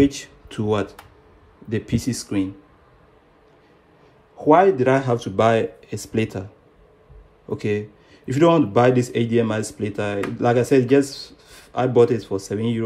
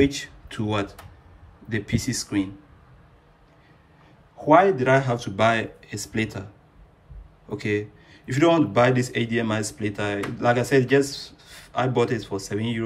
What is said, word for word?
switch to what? The P C screen. Why did I have to buy a splitter? Okay, if you don't want to buy this H D M I splitter, like I said, just I bought it for seven euros.